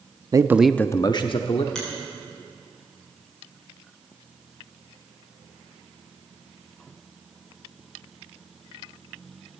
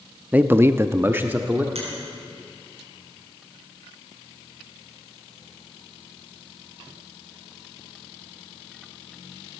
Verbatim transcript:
They believe that the motions of political...